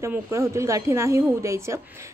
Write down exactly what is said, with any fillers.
त्या मोकळ्या होतील, गाठी नाही होऊ द्यायच्या.